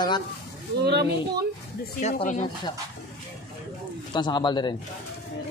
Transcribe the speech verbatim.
Sangat. Murah pun. Siap para siap. Ito sa kabalde rin.